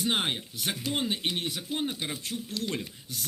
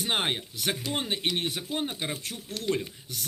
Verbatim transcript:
Зная, законно или незаконно, Коробчук уволил.